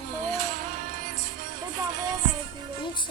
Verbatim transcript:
Bedavaya verdiler.